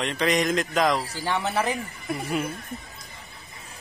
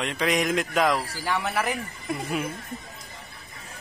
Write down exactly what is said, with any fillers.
Yung pre helmet daw. Sinama na rin.